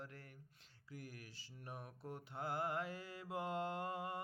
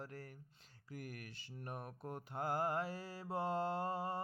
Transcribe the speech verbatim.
কৃষ্ণ কোথায় বল।